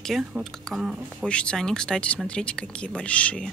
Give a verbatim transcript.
Вот как кому хочется. Они, кстати, смотрите, какие большие.